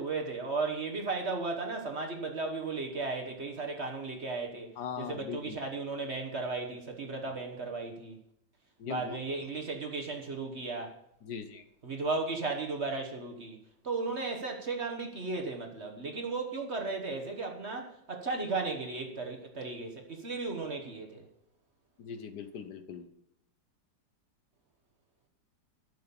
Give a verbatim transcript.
हुए थे और ये भी फायदा हुआ था ना, सामाजिक बदलाव भी वो लेके आए थे, कई सारे कानून लेके आए थे। जैसे बच्चों की शादी उन्होंने बैन करवाई थी, सती प्रथा बैन करवाई थी, बाद में ये इंग्लिश एजुकेशन शुरू किया, जी जी, विधवाओं की शादी दोबारा शुरू की। तो उन्होंने ऐसे अच्छे काम भी किए थे मतलब, लेकिन वो क्यों कर रहे थे ऐसे कि अपना अच्छा दिखाने के लिए एक तरी, तरीके से, इसलिए भी उन्होंने किए थे। जी जी बिल्कुल बिल्कुल।